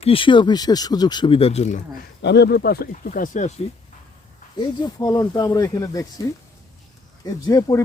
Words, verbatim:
কৃষি অফিসের সুযোগ সুবিধার জন্য। আমি আপনার পাশে একটু কাছে আসি। এই যে ফলনটা আমরা এখানে দেখছি, যে